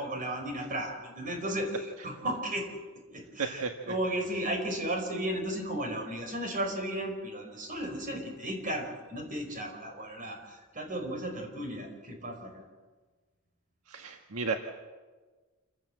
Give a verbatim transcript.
con la bandina atrás, ¿me entendés? Entonces, como que, como que sí, hay que llevarse bien. Entonces, como la obligación de llevarse bien, pero donde solo el deseo es que te dé carne, que no te dé charla. Bueno, nada, está todo como esa tertulia. ¿Qué pasa acá? Mira,